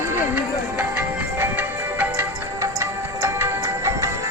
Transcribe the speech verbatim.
(no speech)